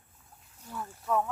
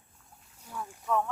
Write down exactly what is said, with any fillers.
กอง